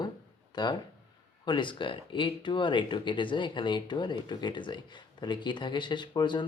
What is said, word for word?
তার whole square. এই two আর এই টু কেটে যায়, এখানে এই টু আর এই টু কেটে যায়, তাহলে কি থাকে শেষ পর্যন্ত